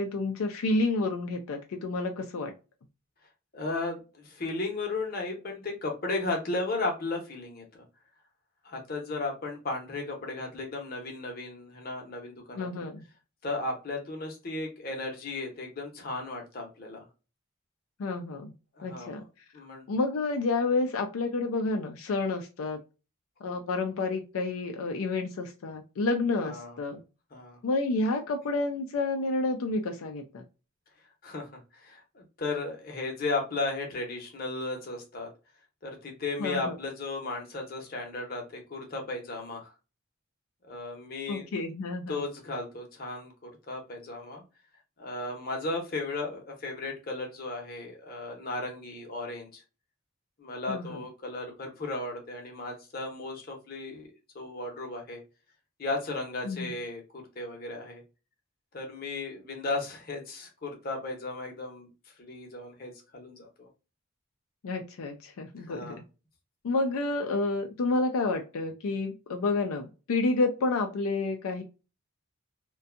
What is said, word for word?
ते तुमच्या फिलिंगवरून घेतात, की तुम्हाला कसं वाटतं? अ, फिलिंगवरून नाही, पण ते कपडे घातल्यावर आपल्याला फिलिंग येतं. आता जर आपण पांढरे कपडे घातले एकदम नवीन-नवीन है ना, नवीन हं, दुकानातून, हं. तर आपल्यातूनच ती एक एनर्जी येते. एकदम छान वाटतं आपल्याला. हां, हां. अच्छा. हां, म्हण मग अ, ज्यावेळेस आपल्याकडे बघा ना, सण असतात, अ, पारंपरिक काही अ, इव्हेंट्स असतात, लग्न हां, असतं. हां. मग ह्या कपड्यांचा निर्णय तुम्ही कसा घेता? तर हे जे आपलं आहे ट्रेडिशनलच असतात. तर तिथे मी हां, हां. आपला जो माणसाचा स्टँडर्ड राहते कुर्ता पैजामा. अ, मी ओके. हां, हां. तोच घालतो छान कुर्ता पैजामा. अ, माझा फेवळा फेव्हरेट कलर जो आहे अ, नारंगी, ऑरेंज. मला हां, तो हां. कलर भरपूर आवडते आणि माझा मोस्ट ऑफली जो वॉर्डरोब आहे, याच हं, रंगाचे हं. कुर्ते वगैरे आहे. तर मी बिंदास हेच कुर्ता पैजामा एकदम फ्री जाऊन हेच घालून जातो. अच्छा, अच्छा. बरं. हां. मग अ, तुम्हाला काय वाटतं, की बघा ना, पिढीगत पण आपले काही